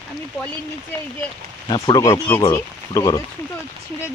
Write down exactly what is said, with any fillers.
আমি পলির নিচে এই যে হ্যাঁ ফুটো করো ফুটো করো ফুটো করো ছোট ছিঁড়ে